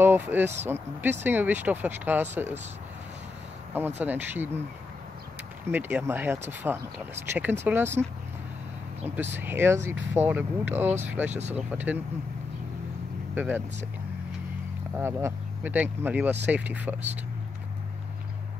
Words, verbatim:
drauf ist und ein bisschen Gewicht auf der Straße ist, haben wir uns dann entschieden, mit ihr mal herzufahren und alles checken zu lassen. Und bisher sieht vorne gut aus, vielleicht ist da noch was hinten. Wir werden sehen. Aber wir denken mal lieber Safety first.